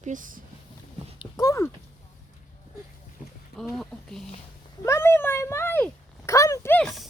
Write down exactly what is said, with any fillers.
Peace. Kom! Oh, okay. Mommy, my, my! Kom, peace!